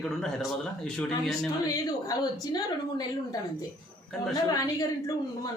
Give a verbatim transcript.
ఇక్కడ ఉన్నారు హైదరాబాద్ లో ఈ షూటింగ్ లేదు, అలా వచ్చినా రెండు మూడు నెలలు ఉంటాను అంతే. రాణి గారి ఇంట్లో ఉండమని